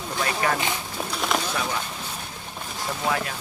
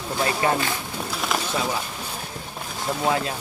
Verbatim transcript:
kebaikan, insya Allah semuanya